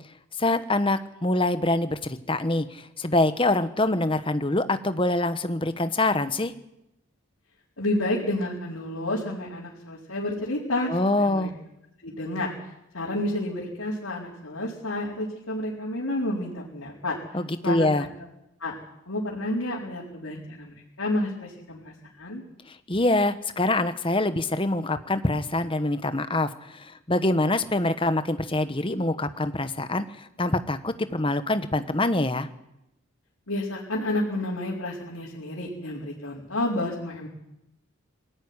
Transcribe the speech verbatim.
Saat anak mulai berani bercerita nih, sebaiknya orang tua mendengarkan dulu atau boleh langsung memberikan saran sih? Lebih baik dengarkan dulu sampai anak selesai bercerita supaya mereka Oh, merasa didengar. Saran bisa diberikan setelah anak selesai atau jika mereka memang meminta pendapat. oh gitu Setelah ya. anak-anak peka, kamu pernah nggak melihat perubahan cara mereka mengekspresikan perasaan? Iya, sekarang anak saya lebih sering mengungkapkan perasaan dan meminta maaf. Bagaimana supaya mereka makin percaya diri mengungkapkan perasaan tanpa takut dipermalukan di depan temannya ya? Biasakan anak menamai perasaannya sendiri dan beri contoh bahwa semua